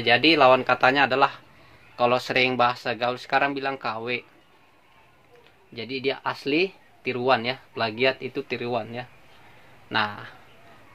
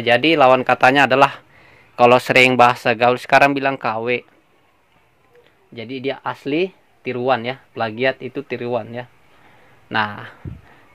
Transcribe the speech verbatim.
Jadi lawan katanya adalah kalau sering bahasa gaul sekarang bilang K W. Jadi dia asli tiruan ya, plagiat itu tiruan ya. Nah,